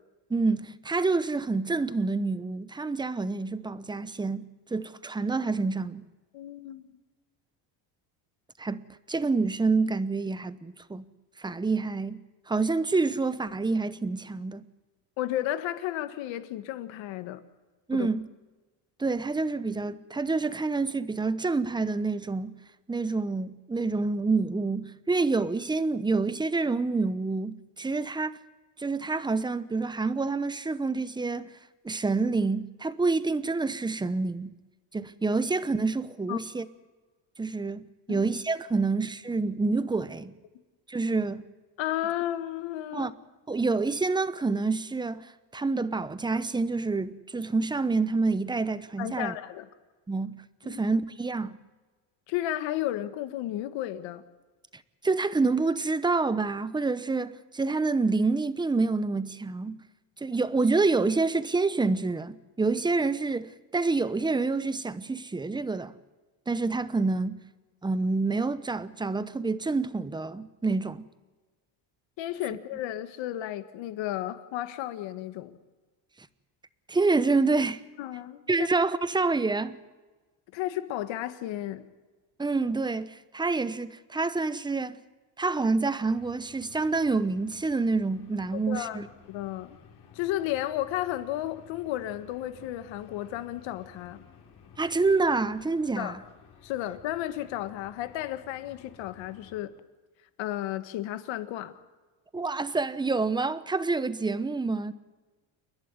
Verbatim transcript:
嗯，她就是很正统的女巫，他们家好像也是保家仙，就传到她身上的。嗯，还这个女生感觉也还不错，法力还好像据说法力还挺强的。我觉得他看上去也挺正派的，不得不嗯，对，她就是比较，她就是看上去比较正派的那种、那种、那种女巫。因为有一些有一些这种女巫，其实她就是她好像，比如说韩国他们侍奉这些神灵，她不一定真的是神灵，就有一些可能是狐仙，就是有一些可能是女鬼，就是啊，嗯有一些呢可能是他们的保家仙，就是就从上面他们一代一代传传下来。下来的，嗯，就反正不一样，居然还有人供奉女鬼的。就他可能不知道吧，或者是其实他的灵力并没有那么强，就有我觉得有一些是天选之人，有一些人是，但是有一些人又是想去学这个的，但是他可能嗯没有找找到特别正统的那种。天选之人是 like 那个花少爷那种。天选之人对，嗯，袁绍花少爷。他也是保家仙。嗯，对，他也是，他算是，他好像在韩国是相当有名气的那种男巫师。是的，就是连我看很多中国人都会去韩国专门找他。啊，真的啊真假？是的，专门去找他，还带着翻译去找他，就是呃，请他算卦。哇塞，有吗？他不是有个节目吗？